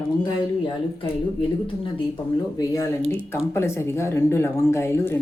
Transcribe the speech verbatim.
లవంగాయలు యాలుక్కాయలు వెలుగుతున్న దీపంలో వేయాలండి. కంపల్సరిగా రెండు లవంగాయలు